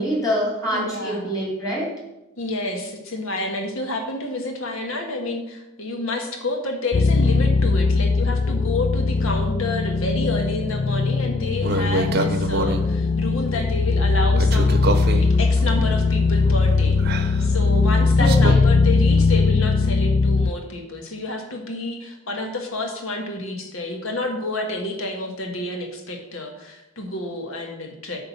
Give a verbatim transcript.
the Yeah. heart-shaped lake, right? Yes, it's in Wayanad. If you happen to visit Wayanad, I mean, you must go, but there is a limit to it. Like you have to go to the counter very early in the morning, and they Right, have like early in the this uh, morning. rule that they will allow I drink a some like coffee. X number of people per day. So once that Stop. number they reach, they will not sell it to more people. So you have to be one of the first one to reach there. You cannot go at any time of the day and expect uh, to go and trek.